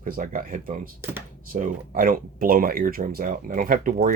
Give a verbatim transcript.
because I got headphones. So I don't blow my eardrums out, and I don't have to worry